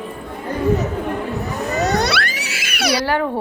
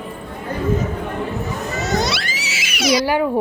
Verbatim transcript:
ಎಲ್ಲರೂ